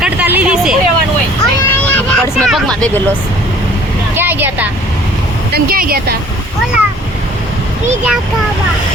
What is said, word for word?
કડતા લીધી છે પર્સ મેં પગમાં દઈ દેલો ક્યાં ગયા તા તમે ક્યાં ગયા તા ઓલા પીઝા ખાવા